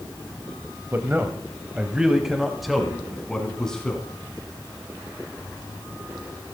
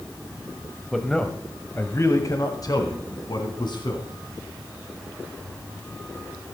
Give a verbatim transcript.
But no, I really cannot tell you what it was filmed.